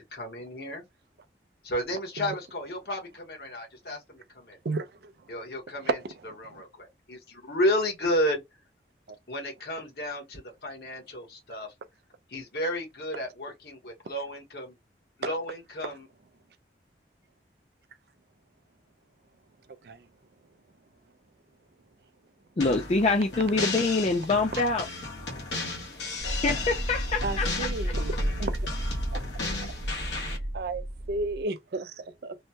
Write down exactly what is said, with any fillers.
come in here. So his name is Travis Cole. He'll probably come in right now. I just asked him to come in. He'll he'll come into the room real quick. He's really good when it comes down to the financial stuff. He's very good at working with low income, low income. Okay. Look, see how he threw me the bean and bumped out. I see. I see.